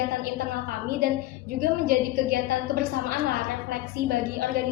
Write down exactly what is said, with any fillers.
kegiatan internal kami dan juga menjadi kegiatan kebersamaan lah, refleksi bagi organisasi